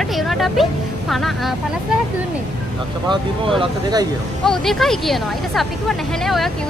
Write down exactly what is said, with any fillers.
ඒ වුණාට අපි පනස් ලක්ෂයක් දුන්නේ. ලක්ෂ පහක් දීපුවා ලක්ෂ දෙකයි කියනවා. ඔව් දෙකයි කියනවා. ඊට පස්සේ අපි කිව්වා නැහැ නෑ ඔයා කිව්ව